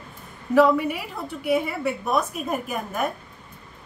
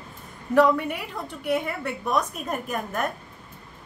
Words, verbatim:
nominate हो चुके हैं बिग बॉस के घर के अंदर